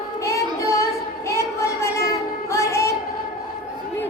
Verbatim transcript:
एक जोश, एक वलवला और एक